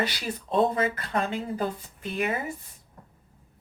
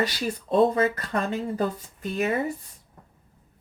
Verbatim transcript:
She's overcoming those fears.